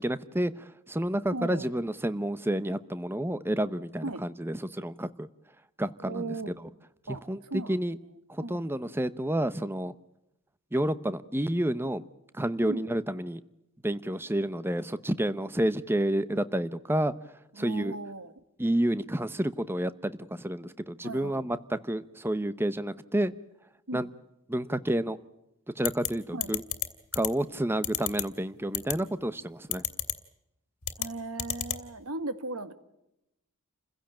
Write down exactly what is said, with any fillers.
けなくて、その中から自分の専門性に合ったものを選ぶみたいな感じで卒論書く学科なんですけど、基本的にほとんどの生徒はそのヨーロッパの イーユー の官僚になるために勉強しているので、そっち系の政治系だったりとか、そういう イーユー に関することをやったりとかするんですけど、自分は全くそういう系じゃなくて、なん文化系の、どちらかというと文化をつなぐための勉強みたいなことをしてますね。へえ、なんでポーランド